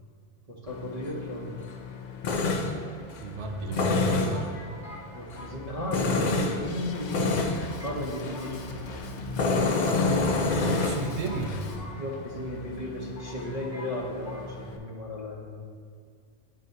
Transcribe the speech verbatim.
Postal kodu yok ya. Var bizim. Bizim de abi. Var mı bizim? Bizim değil mi? Yok bizim yedi yüz beşinci şehirden biri abi.